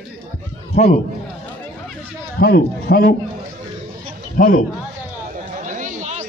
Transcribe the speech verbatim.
Follow. Follow. Follow. Follow.